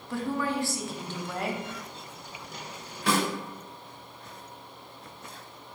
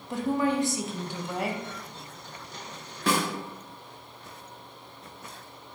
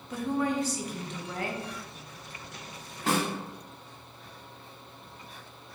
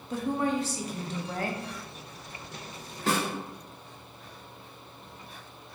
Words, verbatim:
But whom are you seeking, Dubray?